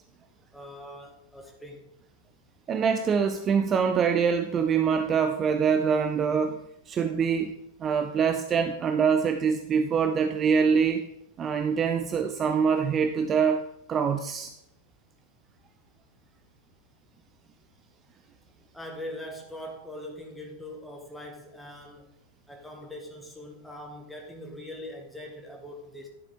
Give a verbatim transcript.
Uh, a spring. And next, uh, spring sound ideal to be marked of weather and uh, should be uh, pleasant and also it is before that really uh, intense summer head to the crowds. And uh, let's start uh, looking into uh, flights and accommodation soon. I'm getting really excited about this.